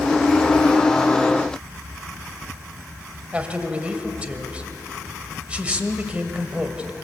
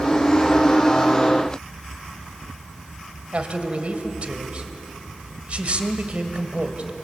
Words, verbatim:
After the relief of tears, she soon became composed